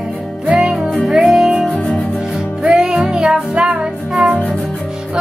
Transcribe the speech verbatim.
Bring, bring, bring your flowers back.